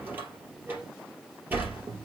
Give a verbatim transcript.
(no speech)